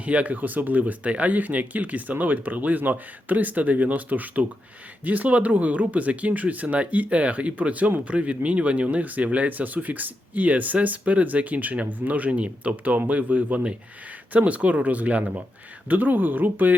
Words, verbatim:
ніяких особливостей, а їхня кількість становить приблизно триста дев'яносто штук. Дієслова другої групи закінчуються на «ір», і при цьому при відмінюванні в них з'являється суфікс «іс» перед закінченням в множині, тобто ми, ви, вони. Це ми скоро розглянемо. До другої групи